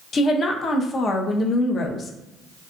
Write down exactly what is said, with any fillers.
She had not gone far when the moon rose.